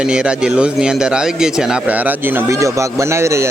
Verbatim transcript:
હરાજી લોજની અંદર આવી ગઈ છે અને આપણે હરાજીનો બીજો ભાગ બનાવી રહ્યા